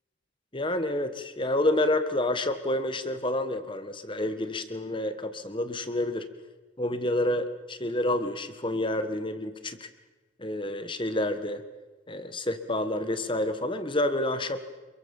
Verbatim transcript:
Yani evet. Yani o da meraklı. Ahşap boyama işleri falan da yapar mesela. Ev geliştirme kapsamında düşünülebilir. Mobilyalara şeyleri alıyor. Şifonyerdi, ne bileyim küçük e, şeylerde, e, sehpalar vesaire falan. Güzel böyle ahşap